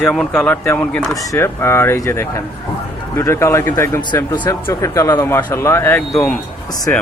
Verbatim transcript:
যেমন কালার তেমন কিন্তু শেপ। আর এই যে দেখেন দুটোর কালার কিন্তু একদম সেম টু সেম, চোখের কালারও মাশাআল্লাহ একদম সেম।